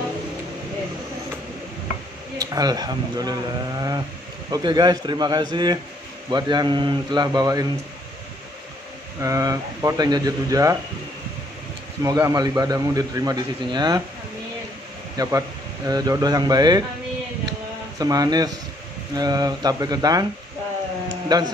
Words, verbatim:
Alhamdulillah. Oke guys, terima kasih buat yang telah bawain uh, poteng jajet uja. Semoga amal ibadahmu diterima di sisinya. Amin. Dapat uh, jodoh yang baik. Amin ya Allah. Semanis uh, tape ketan. Uh. Dan